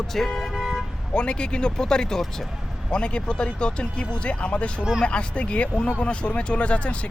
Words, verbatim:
হচ্ছে অনেকেই কিন্তু প্রতারিত হচ্ছে অনেকেই প্রতারিত হচ্ছেন কি বুঝে আমাদের শোরুমে আসতে গিয়ে অন্য কোনো শোরুমে চলে যাচ্ছেন।